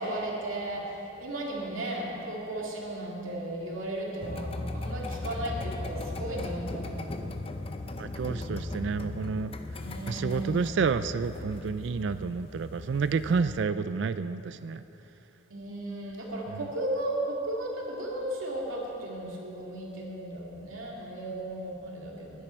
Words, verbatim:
言われて、今にもね投稿しろなんて言われるっていうのはあんまり聞かないっていうのはすごいなと。教師としてね、もうこの仕事としてはすごく本当にいいなと思ったらから、そんだけ感謝されることもないと思ったしね。うーん、だから国語国語とか文章を書くっていうのもすごく向いてるんだろうね。英語もあれだけどね。